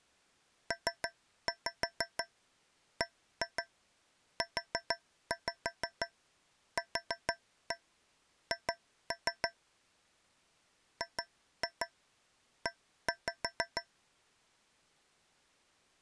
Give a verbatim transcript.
(no speech)